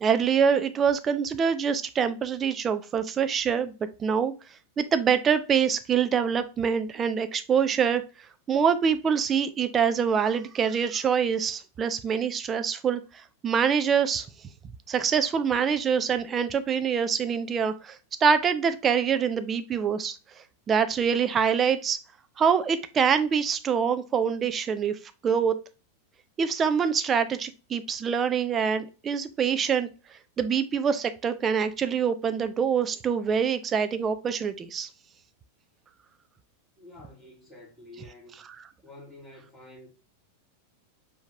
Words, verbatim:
Earlier, it was considered just a temporary job for fresher, but now, with a better pay, skill development, and exposure, more people see it as a valid career choice. Plus, many stressful managers, successful managers, and entrepreneurs in India started their career in the B P Os. That really highlights how it can be strong foundation if growth if someone strategic keeps learning and is patient, the B P O sector can actually open the doors to very exciting opportunities. Yeah, exactly. And one thing I find